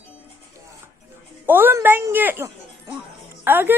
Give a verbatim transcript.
Oğlum ben gel... Arkadaşlar